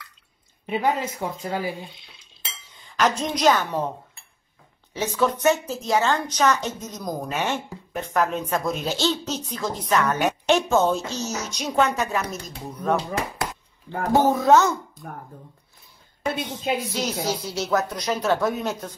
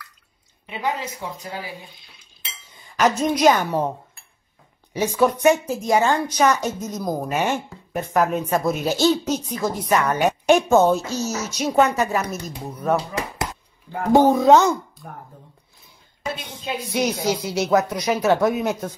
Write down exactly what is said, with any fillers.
Prepara le scorze, Valeria. Aggiungiamo le scorzette di arancia e di limone per farlo insaporire, il pizzico di sale e poi i cinquanta grammi di burro. Burro? Vado. Burro? Vado. Dei cucchiai di sì, zucchero. Sì, sì, dei quattrocento, poi vi metto